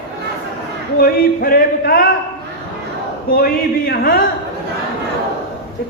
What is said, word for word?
कोई फरेब का कोई भी यहाँ